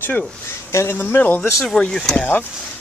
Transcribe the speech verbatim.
two. And in the middle, this is where you have